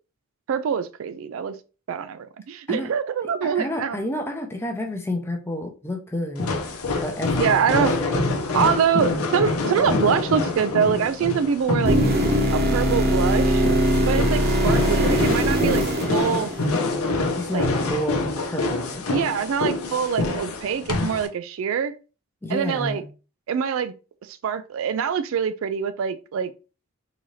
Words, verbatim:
Purple is crazy. That looks bad on everyone. I don't, I don't, you know, I don't think I've ever seen purple look good. Yeah, I don't. Although some some of the blush looks good though. Like I've seen some people wear like a purple blush, but it's like sparkly. Like it might not be like full. It's like full purple. Yeah, it's not like full like opaque. It's more like a sheer, yeah. And then it like it might like sparkle, and that looks really pretty with like like